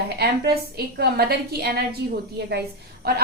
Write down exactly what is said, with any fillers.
है। एम्प्रेस एक मदर की एनर्जी होती है गाइस, और